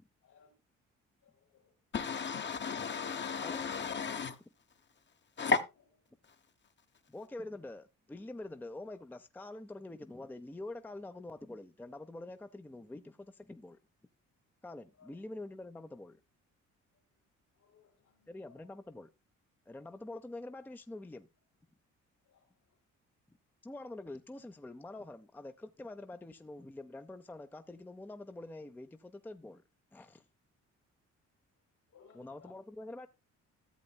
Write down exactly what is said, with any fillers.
Okay വരുന്നുണ്ട്, William വരുന്നുണ്ട്. Oh my goodness, കാലൻ തുറഞ്ഞു വെക്കുന്നു. അതെ, ലിയോയുടെ കാലിനാകുന്നു ആദ്യ ബോളിൽ. രണ്ടാമത്തെ ബോളിനെ കാത്തിരിക്കുന്നു. Wait for the second ball. കാലൻ വില്യമിന് വേണ്ടിയുള്ള രണ്ടാമത്തെ ബോൾ. അറിയാം, രണ്ടാമത്തെ ബോൾ രണ്ടാമത്തെ ബോളത്തൊന്നും എങ്ങനെ ബാറ്റ് വീശുന്നു വില്യം. ടു ആണെന്നുണ്ടെങ്കിൽ ടു സെൻസിബിൾ, മനോഹരം. അതെ, കൃത്യമായി തന്നെ ബാറ്റ് വീശുന്നു വില്യം. രണ്ട് റൺസ് ആണ്. കാത്തിരിക്കുന്നു മൂന്നാമത്തെ ബോളിനായി. Wait for the third ball. മൂന്നാമത്തെ ബോളത്തൊന്നും എങ്ങനെ ബാറ്റ്